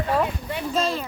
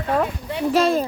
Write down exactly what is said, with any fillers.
Oh,